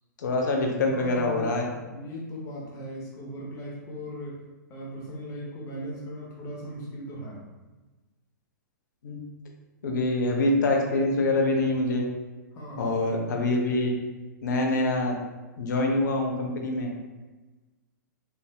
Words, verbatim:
थोड़ा-सा डिफ़िकल्ट वगैरह हो रहा है। ये तो बात है, इसको वर्क लाइफ को और पर्सनल लाइफ को बैलेंस करना थोड़ा सा मुश्किल तो है। हुँ। क्योंकि अभी इतना एक्सपीरियंस वगैरह भी नहीं मुझे, हाँ हाँ और हाँ। अभी-अभी नया-नया जॉइन हुआ हूँ कंपनी में।